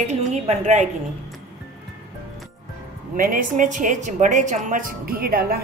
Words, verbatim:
देख लूँगी बन रहा है कि नहीं। मैंने इसमें छः बड़े चम्मच घी डाला है।